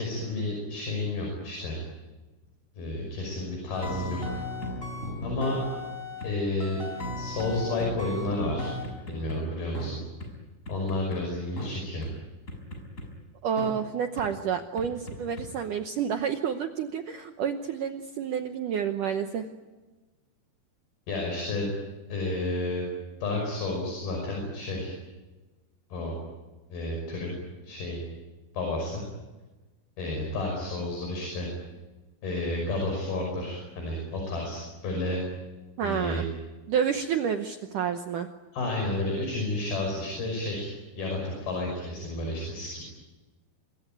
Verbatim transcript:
kesin bir şeyim yok işte. Ee, kesin bir tarzım yok. Ama e, Souls-like oyunlar var. Bilmiyorum, biliyor musun? Onlar biraz ilginç çekiyor. Of, ne tarzı? Oyun ismi verirsen benim için daha iyi olur çünkü oyun türlerinin isimlerini bilmiyorum maalesef. Ya işte e, Dark Souls zaten şey, o e, türün şey babası. E, Dark Souls'dur işte, e, God of War'dur, hani o tarz böyle e, Ha, dövüşlü mövüşlü tarz mı? aynen böyle üçüncü şahıs işte şey yaratık falan kesin böyle işte sk-